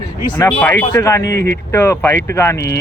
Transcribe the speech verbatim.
fights కానీ hit fight కానీ